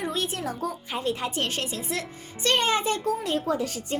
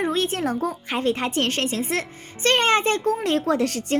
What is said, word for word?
如意进冷宫，还为他健身行思。虽然呀，在宫里过的是精